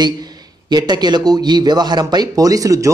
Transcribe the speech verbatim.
ఎట్టకేలకు ఈ వ్యవహారంపై పోలీసులు